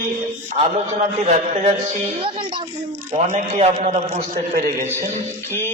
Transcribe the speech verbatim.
আলোচনাটি রাখতে যাচ্ছি, অনেকে আপনারা বুঝতে পেরে গেছেন কি